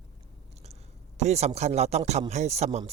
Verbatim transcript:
ที่สำคัญเราต้องทำให้สม่ำ